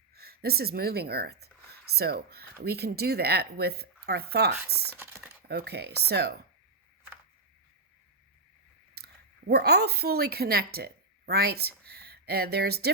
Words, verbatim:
This is moving earth. So we can do that with our thoughts. Okay, so we're all fully connected, right? Uh, there's different